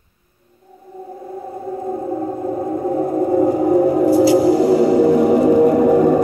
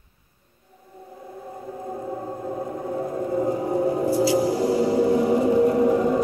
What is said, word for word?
(no speech)